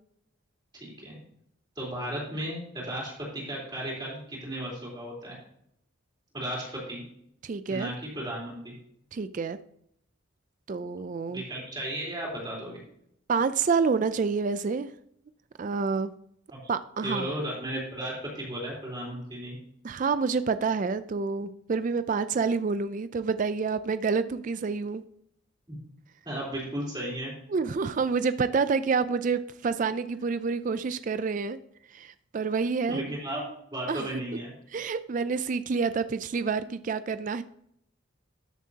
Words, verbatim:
ठीक है। तो भारत में राष्ट्रपति का कार्यकाल कितने वर्षों का होता है? राष्ट्रपति, ठीक है। ना कि प्रधानमंत्री। ठीक है, तो विकल्प चाहिए या आप बता दोगे? पाँच साल होना चाहिए वैसे। आ, अब पा, श्योर हो? हाँ। रा- मैंने राष्ट्रपति बोला है, प्रधानमंत्री नहीं। हाँ मुझे पता है, तो फिर भी मैं पाँच साल ही बोलूँगी। तो बताइए आप, मैं गलत हूँ कि सही हूँ? आप बिल्कुल सही हैं। मुझे पता था कि आप मुझे फंसाने की पूरी पूरी कोशिश कर रहे हैं, पर वही है। लेकिन आप बातों में नहीं है। मैंने सीख लिया था पिछली बार कि क्या करना है।